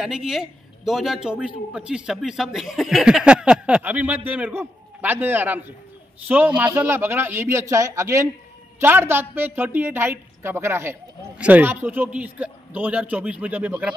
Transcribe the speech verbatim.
यानी कि ये दो हज़ार चौबीस पच्चीस छब्बीस सब दे अभी मत दे मेरे को, बाद में आराम से। सो so, माशाल्लाह बकरा ये भी अच्छा है। अगेन चार दांत पे अड़तीस हाइट का बकरा है। तो आप सोचो कि इसका दो हज़ार चौबीस में जब ये बकरा